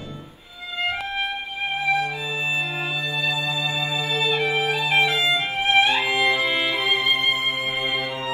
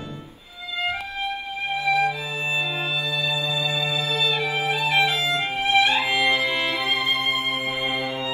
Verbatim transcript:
(no speech)